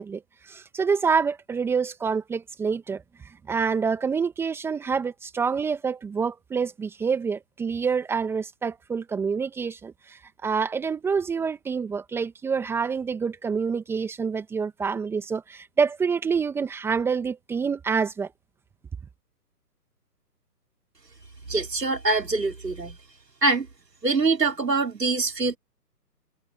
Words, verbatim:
So, this habit reduces conflicts later. And uh, communication habits strongly affect workplace behavior, clear and respectful communication. Uh, it improves your teamwork, like you are having the good communication with your family. So, definitely, you can handle the team as well. Yes, you're absolutely right. And when we talk about these few